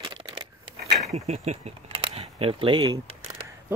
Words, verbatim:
They're playing.